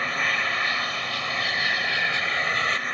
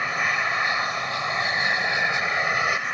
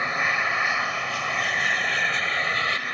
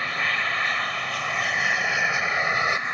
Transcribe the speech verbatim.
(no speech)